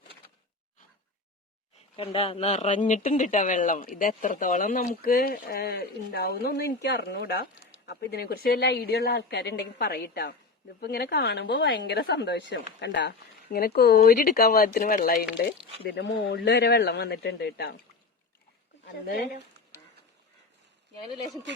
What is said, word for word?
കണ്ട നിറഞ്ഞിട്ടുണ്ട് കേട്ടോ വെള്ളം. ഇത് എത്രത്തോളം നമുക്ക് ഉണ്ടാവുന്നൊന്നും എനിക്ക് അറിഞ്ഞൂടാ. അപ്പൊ ഇതിനെ കുറിച്ച് വല്ല ഐഡിയ ഉള്ള ആൾക്കാരുണ്ടെങ്കിൽ പറയിട്ടാ. ഇതിപ്പോ ഇങ്ങനെ കാണുമ്പോ ഭയങ്കര സന്തോഷം. കണ്ട ഇങ്ങനെ കോരിയെടുക്കാൻ പാകത്തിന് വെള്ളമുണ്ട്. ഇതിന്റെ മുകളിൽ വരെ വെള്ളം വന്നിട്ടുണ്ട് കേട്ടാ. അത് ഞാൻ ലേശം